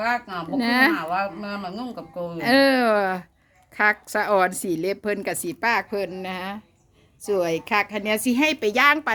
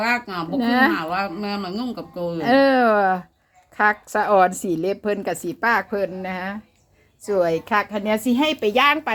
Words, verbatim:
รากงามพวกขึ้นมาว่าเมื่อมันงุ่มกับโกยเออคักสะอ่อนสีเล็บเพิ่นกับสีปากเพิ่นนะฮะสวยคักคันนี้สิให้ไปย่างไป